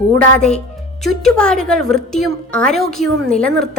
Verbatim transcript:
കൂടാതെ ചുറ്റുപാടുകൾ വൃത്തിയും ആരോഗ്യവും നിലനിർത്താൻ